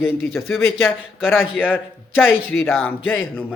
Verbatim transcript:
जयंतीच्या शुभेच्छा करा शेअर. जय श्रीराम, जय हनुमान.